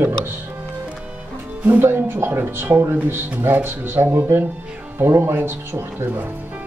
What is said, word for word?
უნდა იმწუხრებ ცხოვრების ნაწილს, ამობენ, ბოლო მაინც წუხდება.